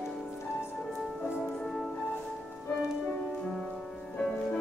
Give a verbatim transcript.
(no speech)